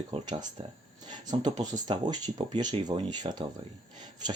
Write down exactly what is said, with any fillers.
kolczaste. Są to pozostałości po pierwszej wojnie światowej. W czasie